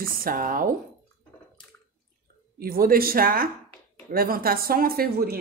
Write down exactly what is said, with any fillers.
de sal. E vou deixar levantar só uma fervurinha.